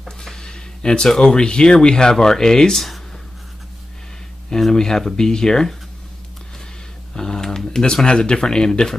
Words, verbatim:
And so over here we have our A's, and then we have a B here. Um, and this one has a different A and a different